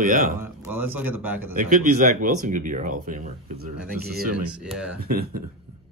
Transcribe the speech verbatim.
Yeah. Well, let's look at the back of the. It could be Zach Wilson. Could be our Hall of Famer because they're I think just he assuming. Is. Yeah.